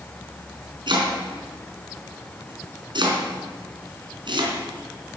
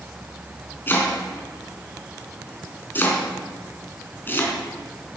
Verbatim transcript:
(no speech)